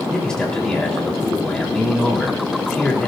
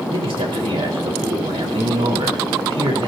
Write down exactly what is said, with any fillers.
Baby stepped to the edge of the pool lamp, leaning over, tears